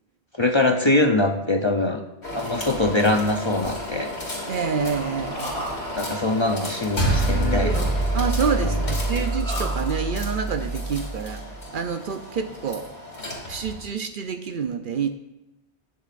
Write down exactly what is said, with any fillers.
これから梅雨になって多分あんま外出らんなそうなんで、えー、なんかそんなのを趣味にしてみたい。あ、そうですね。っていう時期とかね、家の中でできるから、あのと結構集中してできるのでいい